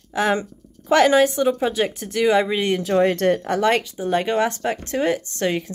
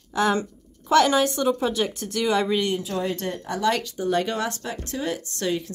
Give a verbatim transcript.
Um, quite a nice little project to do. I really enjoyed it. I liked the Lego aspect to it, so you can